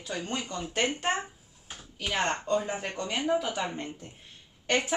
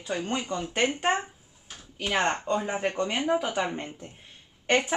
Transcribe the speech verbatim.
Estoy muy contenta y nada, os las recomiendo totalmente. Esta